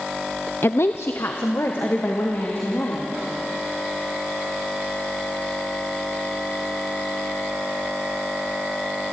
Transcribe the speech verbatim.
At length she caught some words uttered by one man to another.